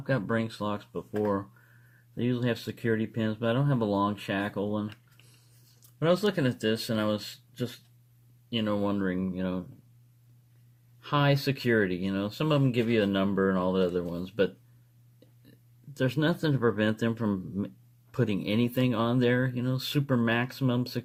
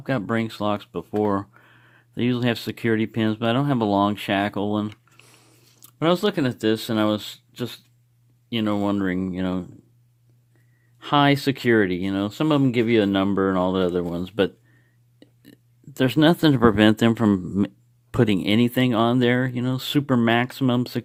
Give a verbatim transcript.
I've got Brinks locks before. They usually have security pins, but I don't have a long shackle. And when I was looking at this, and I was just, you know, wondering, you know, high security, you know, some of them give you a number and all the other ones, but there's nothing to prevent them from putting anything on there, you know, super maximum security.